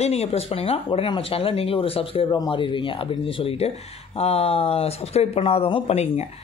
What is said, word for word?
நீங்கள் ப்ரெஸ் பண்ணிங்கன்னா உடனே நம்ம சேனலில் நீங்களும் ஒரு சப்ஸ்கிரைபராக மாறிடுவீங்க அப்படின்னு சொல்லிட்டு சப்ஸ்கிரைப் பண்ணாதவங்க பண்ணிக்கங்க.